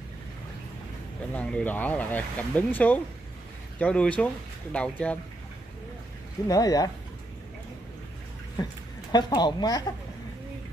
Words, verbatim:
Cái lăn đuôi đỏ bạn ơi, cầm đứng xuống, cho đuôi xuống, cái đầu trên. Chứ nữa vậy? Hết hồn má.